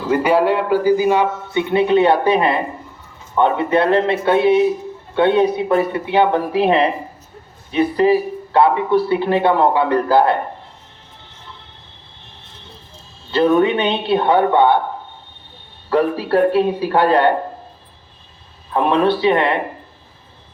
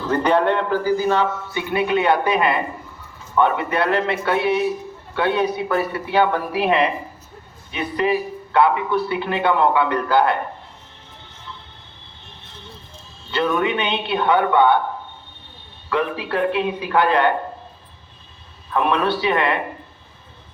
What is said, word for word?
विद्यालय में प्रतिदिन आप सीखने के लिए आते हैं और विद्यालय में कई कई ऐसी परिस्थितियां बनती हैं जिससे काफ़ी कुछ सीखने का मौका मिलता है। जरूरी नहीं कि हर बार गलती करके ही सीखा जाए। हम मनुष्य हैं,